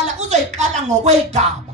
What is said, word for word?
Uzoyiqala ngokwegama.